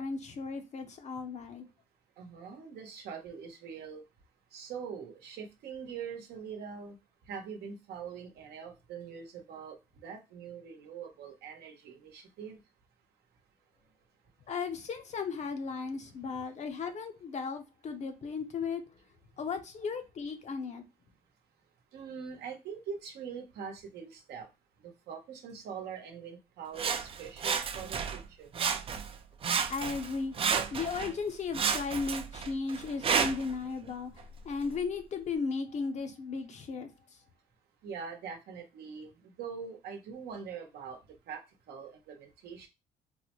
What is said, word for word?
aren't sure if it's alright. Uh-huh, the struggle is real. So, shifting gears a little, have you been following any of the news about that new renewable energy initiative? I've seen some headlines, but I haven't delved too deeply into it. What's your take on it? Mm, I think it's really positive step. The focus on solar and wind power is crucial for the future. I agree. The urgency of climate change is undeniable, and we need to be making these big shifts. Yeah, definitely. Though I do wonder about the practical implementation.